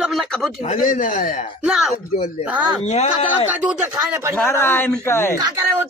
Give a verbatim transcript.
अपना कबूत ना कदला कदू तो खाने पड़ेगा क्या करे वो